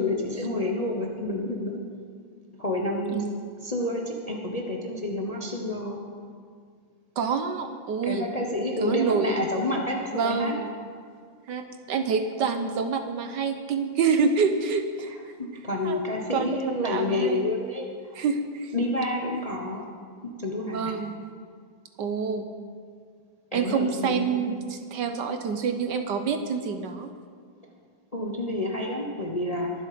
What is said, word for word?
chị sẽ ngồi đấy ngồi và em đứng được. Hồi năm xưa chị em có biết cái chương trình là Masked Singer. Có, ui, cái ca sĩ có bên nổi là giống mặt đấy. Vâng. Hát em thấy toàn giống mặt mà hay kinh. Còn ca sĩ còn làm nghề luôn ấy. Diva cũng có. Trần Thu Hà. Vâng. Ồ. Em không xem theo dõi thường xuyên nhưng em có biết chương trình đó. Ồ, chương trình này hay lắm bởi vì là